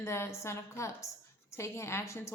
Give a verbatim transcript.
The Son of Cups, taking action